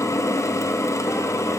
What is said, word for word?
(no speech)